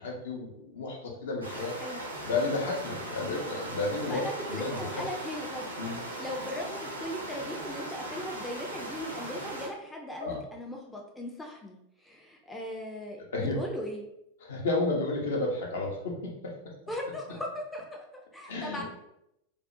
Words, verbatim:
happy ومُحبَط كده من التوتر، بقى بيضحّكني، بقى بيفرق بقى بييجي ما أنا مواقف كنت كتيرة لسه جدًا. هاسألك هنا، طَب إمم. لو بالرغم من كل التراغيب اللي أنت قافلها في دايرتك دي من أولها، جالك حد قال لك آه. أنا مُحبَط انصحني، آآ أيوه. بتقول له إيه؟ أنا أول ما بيقول لي كده باضحك على طول. برضه! طَب ع